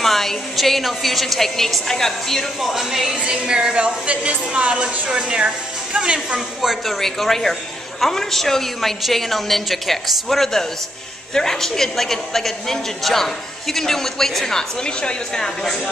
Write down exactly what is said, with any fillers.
My J and O Fusion Techniques. I got beautiful, amazing Maribel fitness model extraordinaire coming in from Puerto Rico right here. I'm going to show you my J and O Ninja Kicks. What are those? They're actually a, like, a, like a ninja jump. You can do them with weights or not. So let me show you what's going to happen here.